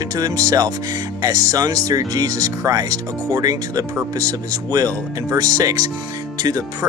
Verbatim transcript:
to himself as sons through Jesus Christ, according to the purpose of his will. And verse six, to the